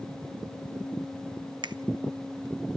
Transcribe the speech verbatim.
(no speech)